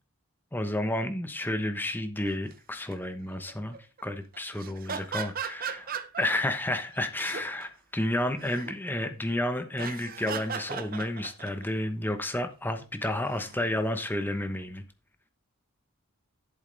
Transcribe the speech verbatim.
O zaman şöyle bir şey diye sorayım ben sana. Garip bir soru olacak ama. Dünyanın en e, dünyanın en büyük yalancısı olmayı mı isterdin yoksa az, bir daha asla yalan söylememeyi mi?